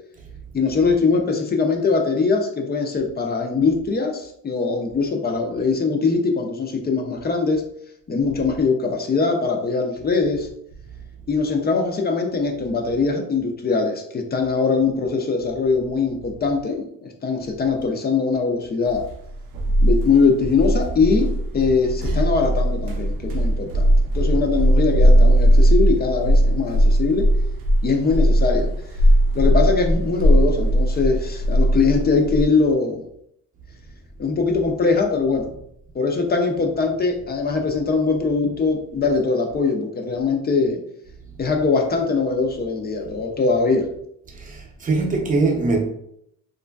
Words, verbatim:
Y nosotros distribuimos específicamente baterías que pueden ser para industrias o incluso para, le dicen utility cuando son sistemas más grandes, de mucha mayor capacidad para apoyar redes. Y nos centramos básicamente en esto, en baterías industriales, que están ahora en un proceso de desarrollo muy importante, están, se están actualizando a una velocidad muy vertiginosa y eh, se están abaratando también, que es muy importante. Entonces es una tecnología que ya está muy accesible y cada vez es más accesible y es muy necesaria. Lo que pasa es que es muy novedoso, entonces a los clientes hay que irlo... Es un poquito compleja, pero bueno, por eso es tan importante, además de presentar un buen producto, darle todo el apoyo, porque realmente es algo bastante novedoso hoy en día, todavía. Fíjate que me